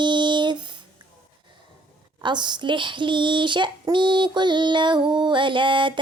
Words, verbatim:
أصلح لي شأني كله ولا